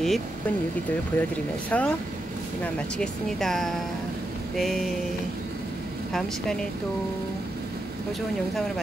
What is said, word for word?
예쁜 유기들 보여드리면서 이만 마치겠습니다. 네, 다음 시간에 또 더 좋은 영상으로